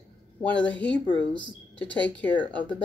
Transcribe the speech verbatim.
one of the Hebrews to take care of the